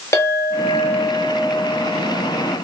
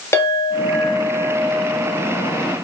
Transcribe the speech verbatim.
(no speech)